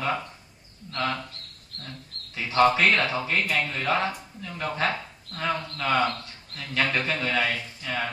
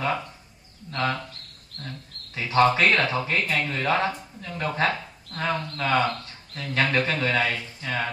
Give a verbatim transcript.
đó. Đó. Thì thọ ký là thọ ký ngay người đó đó, nhưng đâu khác, không? À, nhận được cái người này à,